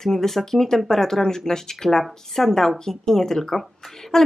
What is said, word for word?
tymi wysokimi temperaturami, żeby nosić klapki, sandałki i nie tylko. Ale